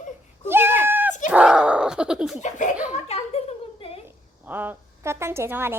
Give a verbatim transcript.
고기는 치킨 배고밖에 안 되는 건데. 어, 그렇단 죄송하네.